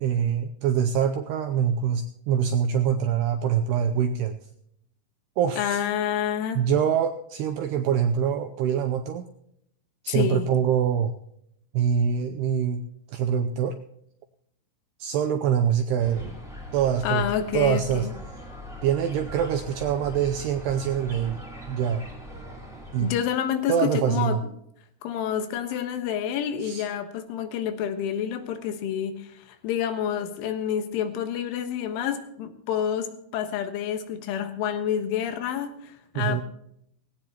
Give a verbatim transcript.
Eh, pues de esta época me, gus- me gusta mucho encontrar a, por ejemplo, a The Weeknd. Uf, Ah, yo siempre que, por ejemplo, voy en la moto, siempre sí. pongo mi, mi reproductor solo con la música de él. Todas, pero Ah, ok, todas, ok. todas. Tiene, yo creo que he escuchado más de cien canciones de él ya. Yo Y solamente todas me escuché fascinan. como, como dos canciones de él y ya pues como que le perdí el hilo porque sí, digamos, en mis tiempos libres y demás, puedo pasar de escuchar Juan Luis Guerra a Ujú.